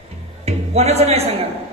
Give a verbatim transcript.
कोणाचं नाही सांगा.